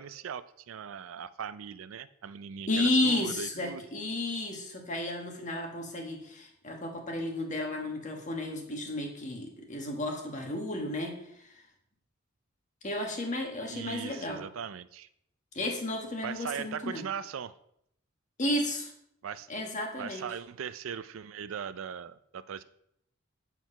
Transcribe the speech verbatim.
inicial que tinha a família, né, a menininha que era surda e Isso, é tudo. que isso, que aí ela no final ela consegue ela coloca o aparelhinho dela lá no microfone, aí os bichos meio que eles não gostam do barulho, né. Eu achei mai eu achei mais Isso, legal. exatamente. Esse novo também eu Vai não sair gostei até a muito não. continuação. Isso, Vai, vai sair exatamente. um terceiro filme aí da, da, da